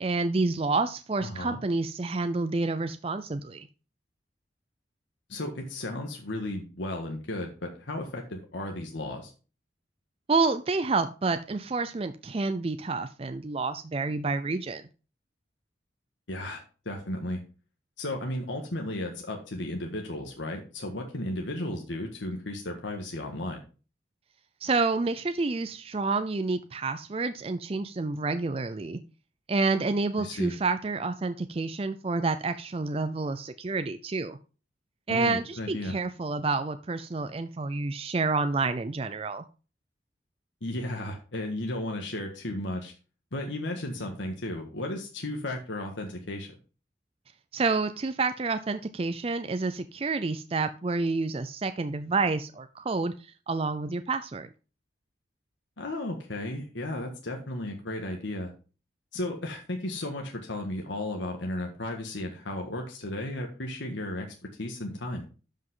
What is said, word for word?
And these laws force Uh-huh. companies to handle data responsibly. So it sounds really well and good, but how effective are these laws? Well, they help, but enforcement can be tough and laws vary by region. Yeah, definitely. So, I mean, ultimately, it's up to the individuals, right? So, what can individuals do to increase their privacy online? So make sure to use strong, unique passwords and change them regularly. And I enable two see. factor authentication for that extra level of security, too. And Oh, good just be idea. careful about what personal info you share online in general. Yeah, and you don't want to share too much. But you mentioned something too. What is two factor authentication? So, two factor authentication is a security step where you use a second device or code along with your password. Oh, okay. Yeah, that's definitely a great idea. So, thank you so much for telling me all about internet privacy and how it works today. I appreciate your expertise and time.